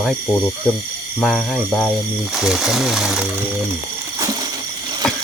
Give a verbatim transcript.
ให้ปู่หลุดจงมาให้บารมีเกิดก็ไม่ฮาเลน